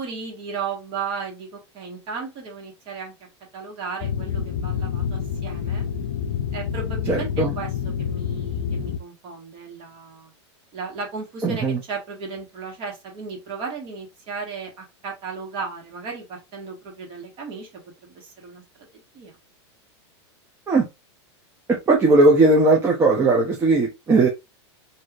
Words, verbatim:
di roba e dico: "Okay, intanto devo iniziare anche a catalogare quello che va lavato assieme." E probabilmente è Certo. questo che mi che mi confonde, la la la confusione che Mh-mh. c'è proprio dentro la cesta, quindi provare ad iniziare a catalogare, magari partendo proprio dalle camicie, potrebbe essere una strategia. Mh. E poi ti volevo chiedere un'altra cosa, guarda questo qui, ehm